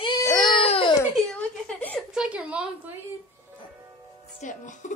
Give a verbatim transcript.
Ew. Look at it. Looks like your mom, Clayton. Stepmom.